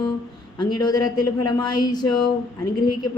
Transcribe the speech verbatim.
അങ്ങയുടെ ഉദരത്തിൽ ഫലമായി ഈശോ അനുഗ്രഹിക്കപ്പെട്ടു.